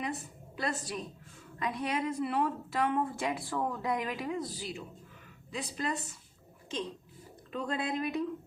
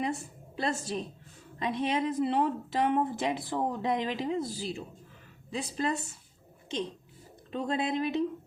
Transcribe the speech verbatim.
minus plus j, and here is no term of z, so derivative is zero. This plus k, two का derivative